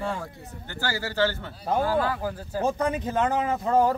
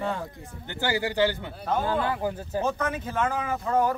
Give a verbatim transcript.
जच्चा किधर चालीस में होता नहीं खिलाना वाना थोड़ा और